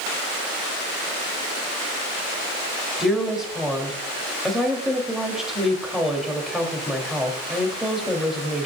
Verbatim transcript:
Dear Miss Pond, as I have been obliged to leave college on account of my health, I enclose my resignation.